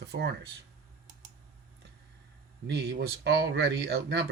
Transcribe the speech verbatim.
the foreigners. Ni was already outnumbered.